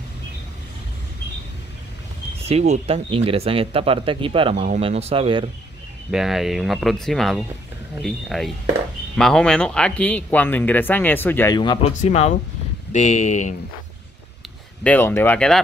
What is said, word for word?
Si gustan, ingresan esta parte aquí para más o menos saber. Vean ahí, un aproximado. Ahí, ahí. Más o menos aquí, cuando ingresan eso, ya hay un aproximado de, de dónde va a quedar.